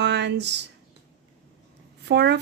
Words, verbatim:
wands, four of